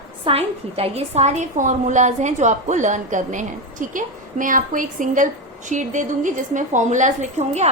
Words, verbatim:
Sine theta, ये सारे formulas हैं जो आपको लर्न करने हैं, ठीक है। मैं आपको एक सिंगल शीट दे दूंगी जिसमें फॉर्मूलाज लिखे होंगे,